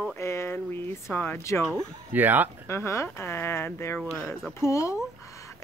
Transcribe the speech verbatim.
And we saw Joe. Yeah. Uh-huh. And there was a pool.